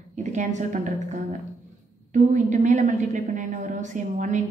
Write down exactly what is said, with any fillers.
இது கேன்சல் பண்ணுறதுக்காக. Two into மேலே மல்டிப்ளை பண்ண என்ன வரும்? Same one into